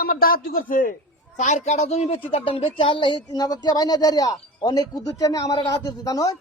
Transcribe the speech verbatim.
আমার ডাহাতি করছে চার কাটা জমি বেচছি তার দাম বেচে হারলে তিন হাজার টাকা বাইনা দেয়া অনেক কুদুরটা আমি আমার হাতে জানো।